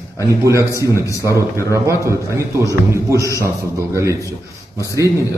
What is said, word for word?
они более активно кислород перерабатывают, они тоже, у них больше шансов к долголетию. Но средний